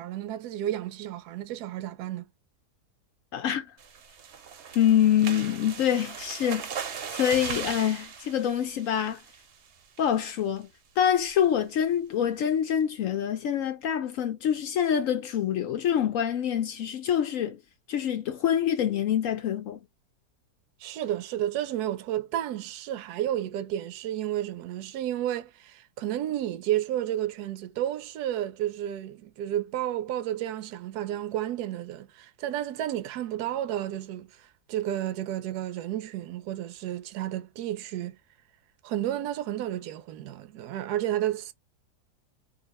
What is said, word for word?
了，那他自己就养不起小孩，那这小孩咋办呢？嗯，对，是，所以，哎，这个东西吧，不好说。但是我真，我真真觉得现在大部分就是现在的主流这种观念，其实就是就是婚育的年龄在退后。是的，是的，这是没有错的。但是还有一个点是因为什么呢？是因为可能你接触的这个圈子都是就是就是抱抱着这样想法、这样观点的人，在但是在你看不到的，就是这个这个这个人群或者是其他的地区，很多人他是很早就结婚的，而而且他的